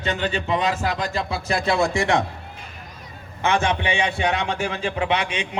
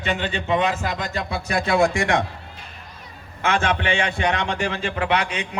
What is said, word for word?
चंद्रजी पवार साहेबांच्या पक्षाच्या वतीनं आज आपल्या या शहरामध्ये म्हणजे प्रभाग एक